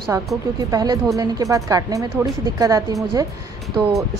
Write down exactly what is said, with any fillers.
साग को, क्योंकि पहले धो लेने के बाद काटने में थोड़ी सी दिक्कत आती है मुझे, तो